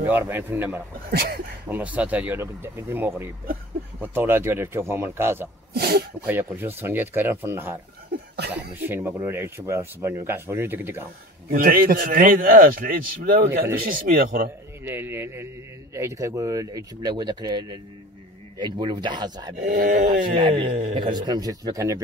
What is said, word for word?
مئة وأربعين في النمرة والمصاصات ديالو قد المغرب والطاولات ديالو تشوفهم من كازا وكان ياكل جوج صنيات كرر في النهار صاحب الشين ما قالوا العيد شبلاوي السبانيو كاع السبانيو دقدقهم العيد العيد اش العيد الشبلاوي كان عنده شي سميه اخرى العيد كيقولوا العيد الشبلاوي داك العيد مولود دحا صاحبي كان سكن مشيت كان